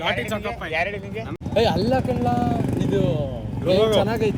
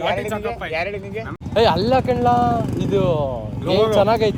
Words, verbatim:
ನಾಟಿ ಚೌಕಪ್ಪ ಎರಡು ನಿಮಗೆ ಏ ಅಲ್ಲ ಕಣ್ಣ ಇದು ಚೆನ್ನಾಗೈತೆ